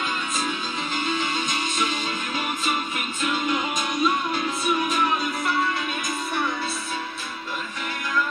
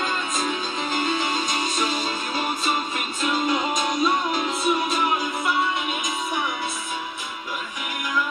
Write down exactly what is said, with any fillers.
(no speech)